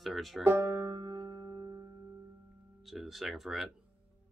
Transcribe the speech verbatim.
third string to the second fret.